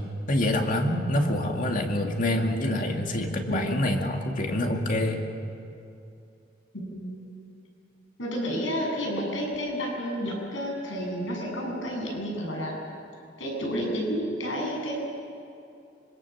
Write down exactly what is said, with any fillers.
Nó dễ đọc lắm, nó phù hợp với lại người Việt Nam, với lại xây dựng kịch bản này nọ, câu chuyện nó ok. Mà tôi nghĩ á, ví dụ cái cái văn Nhật á, thì nó sẽ có một cái dạng như là gọi là cái chủ đề chính, cái cái